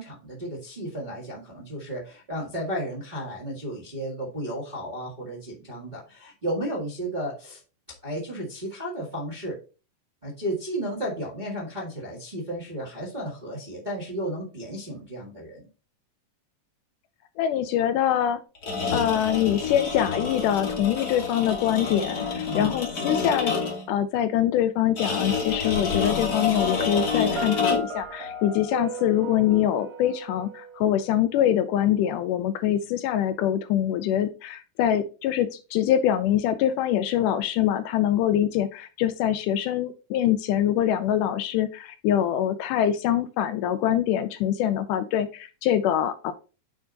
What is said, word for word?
场的这个气氛来讲，可能就是让在外人看来呢，就有一些个不友好啊，或者紧张的。有没有一些个，哎，就是其他的方式，啊，这既能在表面上看起来气氛是还算和谐，但是又能点醒这样的人？那你觉得，呃，你先假意地同意对方的观点，然后私下里，呃，再跟对方讲，其实我觉得这方面我们可以再探讨一下，以及下次如果你有非常和我相对的观点，我们可以私下来沟通。我觉得在就是直接表明一下，对方也是老师嘛，他能够理解，就是在学生面前，如果两个老师有太相反的观点呈现的话，对这个呃。